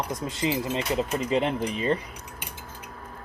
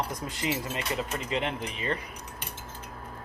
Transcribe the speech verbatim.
this machine to make it a pretty good end of the year.